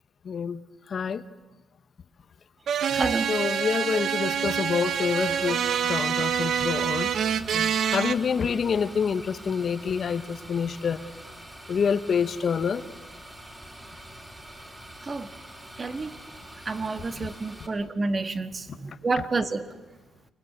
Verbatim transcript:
Um, hi. Hello. So we are going to discuss about favorite books, genres, and so on. Have you been reading anything interesting lately? I just finished a real page turner. Oh, tell me. I'm always looking for recommendations. What was it?